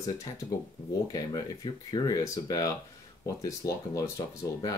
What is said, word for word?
It's a tactical war game. If you're curious about what this lock and load stuff is all about,